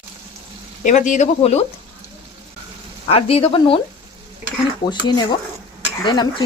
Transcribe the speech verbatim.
এবার দিয়ে দেবো হলুদ আর দিয়ে দেবো নুন, একটুখানি কষিয়ে নেব। দেন আমি